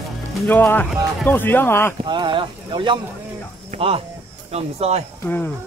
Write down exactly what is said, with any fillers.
唔錯啊，多樹蔭啊，係啊係啊，有陰啊，又唔曬。嗯。